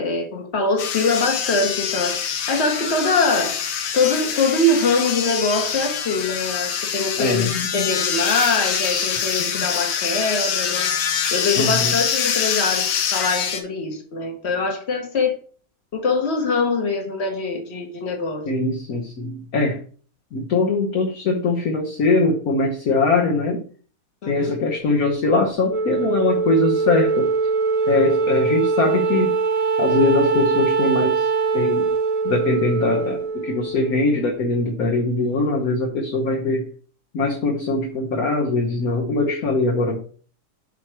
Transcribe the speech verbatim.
é, como falou, oscila bastante. Então, mas eu acho que toda, todo, todo ramo de negócio é assim, né? Acho que tem um período que você vende mais, aí tem um período que dá uma queda, né? Eu vejo bastante empresários falarem sobre isso, né? Então eu acho que deve ser em todos os ramos mesmo, né, de, de, de negócio. Sim, sim, sim. É, todo, todo o setor financeiro, comerciário, né, tem essa questão de oscilação, porque não é uma coisa certa. É, a gente sabe que, às vezes, as pessoas têm mais, tem, dependendo da, do que você vende, dependendo do período do ano, às vezes a pessoa vai ter mais condição de comprar, às vezes não. Como eu te falei agora,